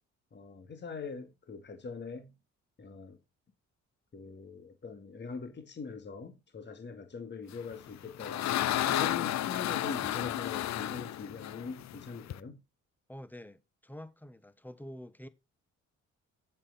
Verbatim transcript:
어, 회사의 그 발전에 어, 그 어떤 영향도 끼치면서 저 자신의 발전도 이뤄갈 수 있겠다는 그런 준비하면 괜찮을까요? 어, 네, 정확합니다. 저도 개인